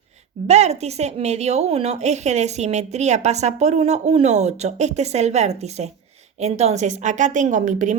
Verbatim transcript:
Vértice, medio uno, eje de simetría pasa por uno, uno, ocho. Este es el vértice. Entonces, acá tengo mi primer